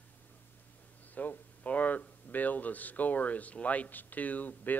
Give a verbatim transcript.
So far, Bill, the score is Lights two, Bill